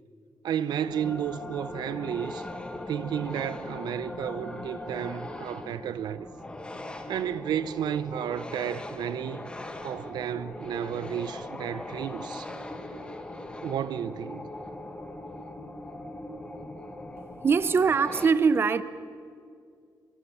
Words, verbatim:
I imagine those poor families thinking that America would give them a better life. And it breaks my heart that many of them never reached their dreams. What do you think? Yes, you're absolutely right.